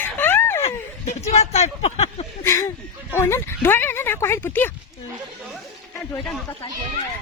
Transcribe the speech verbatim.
chưa chạy ôi nhá đuổi nhá đuổi qua hai bữa tia đuổi ra người ta chạy